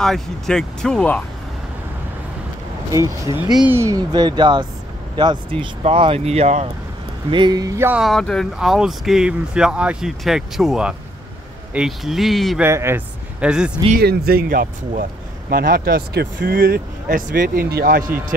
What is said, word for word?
Architektur. Ich liebe das, dass die Spanier Milliarden ausgeben für Architektur. Ich liebe es. Es ist wie in Singapur. Man hat das Gefühl, es wird in die Architektur